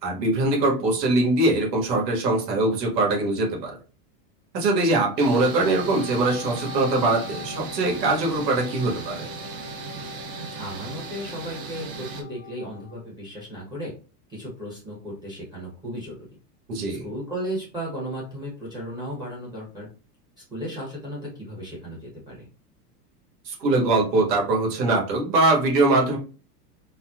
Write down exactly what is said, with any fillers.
আর বিভ্রান্তিকর পোস্টের লিঙ্ক দিয়ে এরকম সরকারি সংস্থায় অভিযোগ করাটা কিন্তু যেতে পারে। আচ্ছা, এই যে আপনি মনে করেন এরকম যে মানে সচেতনতা বাড়াতে সবচেয়ে কার্যকর উপায়টা কি হতে পারে? আমার মতে সবাইকে তথ্য দেখলেই অন্ধভাবে বিশ্বাস না করে কিছু প্রশ্ন করতে শেখানো খুবই জরুরি। জি। স্কুল, কলেজ বা গণমাধ্যমে প্রচারণাও বাড়ানো দরকার। স্কুলে সচেতনতা কিভাবে শেখানো যেতে পারে? স্কুলে গল্প, তারপর হচ্ছে নাটক বা ভিডিওর মাধ্যমে